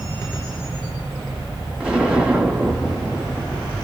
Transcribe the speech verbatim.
(no speech)